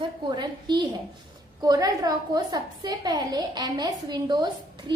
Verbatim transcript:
Coral ही है। Corel Draw को सबसे पहले एम एस विंडोज थ्री